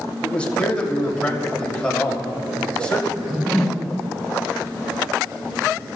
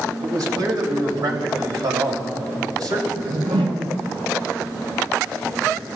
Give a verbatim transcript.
It was clear that we were practically cut off. Certain